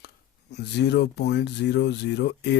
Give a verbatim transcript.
zero point zero zero eight